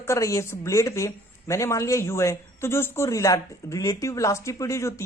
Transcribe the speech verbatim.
कर रही है इस ब्लेड पे, मैंने मान लिया यू है, तो जो इसको रिलेटिव वेलोसिटी प्रोड्यूस होती है